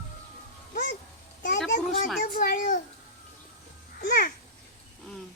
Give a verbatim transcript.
এটা পুরুষ মাছ।